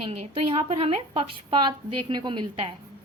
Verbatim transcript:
तो यहाँ पर हमें पक्षपात देखने को मिलता है।